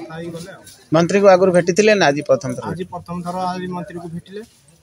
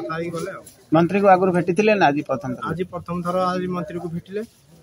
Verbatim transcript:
मंत्री को आगु भेटी आज प्रथम थर आज प्रथम थर आज मंत्री को भेटिले